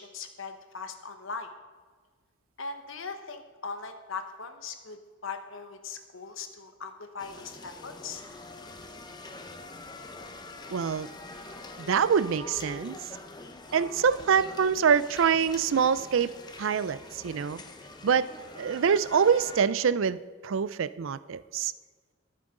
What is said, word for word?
can spread fast online. And do you think online platforms could partner with schools to amplify these efforts? Well, that would make sense. And some platforms are trying small scale pilots, you know, but there's always tension with profit motives.